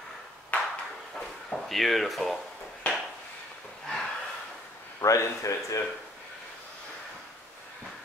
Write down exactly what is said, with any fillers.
Beautiful. Right into it too.